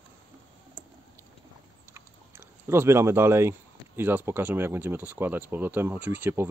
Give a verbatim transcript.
Rozbieramy dalej i zaraz pokażemy, jak będziemy to składać z powrotem. Oczywiście po